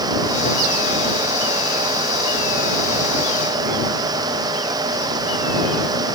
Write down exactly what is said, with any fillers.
(no speech)